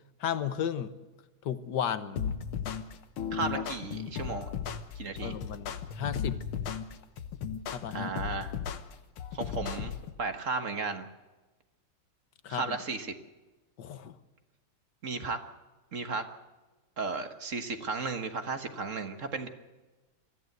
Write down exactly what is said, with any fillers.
ห้าโมงครึ่งทุกวันข้ามละกี่ชั่วโมงกี่นาทีมันห้าสิบครับอ่าของผมแปดข้ามเหมือนกันข้ามละสี่สิบมีพักมีพักเอ่อสี่สิบครั้งหนึ่งมีพักห้าสิบครั้งหนึ่งถ้าเป็น